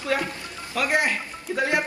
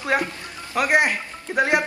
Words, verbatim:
Ya. Oke, kita lihat